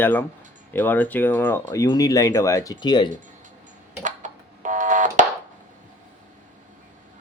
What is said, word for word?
গেলাম, এবার হচ্ছে আমার ইউনিট লাইনটা বাজাচ্ছি, ঠিক আছে।